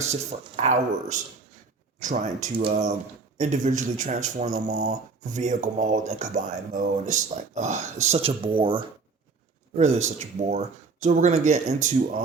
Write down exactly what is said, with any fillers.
sit for hours trying to um, individually transform them all for vehicle mode and combine mode. It's like, uh, it's such a bore. It really is such a bore. So we're going to get into